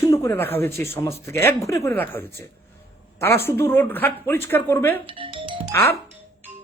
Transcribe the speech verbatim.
শূন্য করে রাখা হয়েছে, সমাজ থেকে এক ঘরে করে রাখা হয়েছে। তারা শুধু রোডঘাট পরিষ্কার করবে আর